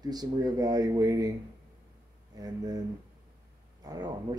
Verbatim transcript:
do some reevaluating, and then, I don't know, I'm